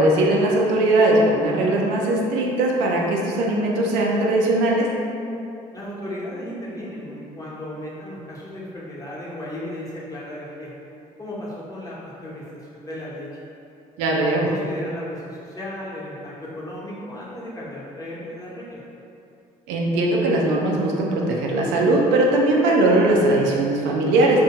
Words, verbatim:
Deciden las autoridades poner reglas más estrictas para que estos alimentos sean tradicionales. Las autoridades intervienen cuando aumentan los casos de enfermedades o hay evidencia clara de riesgo, como pasó con la pasteurización de la leche. Ya También veo. consideran la presión social y el impacto económico antes de cambiar re- las reglas. Entiendo que las normas buscan proteger la salud, pero también valoro las tradiciones familiares.